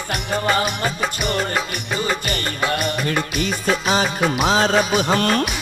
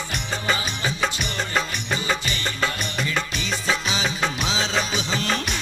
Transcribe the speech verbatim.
संगवा मत छोड़ के तू जइहा। खिड़की से आंख मारब हम